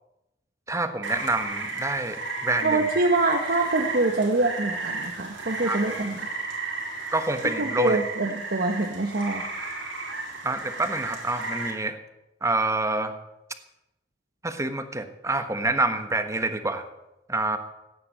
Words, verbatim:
ถ้าผมแนะนำได้แบรนด์หนึ่งที่ว่าถ้าคุณครูจะเลือกหนึ่งอันนะคะคุณครูจะเลือกอันไหนก็คงเป็นโรเล็กตัวเห็นไม่ใช่อ่ะเดี๋ยวแป๊บนึงนะครับอ๋อมันมีเอ่อถ้าซื้อมาเก็บอ่ะผมแนะนำแบรนด์นี้เลยดีกว่าอ่า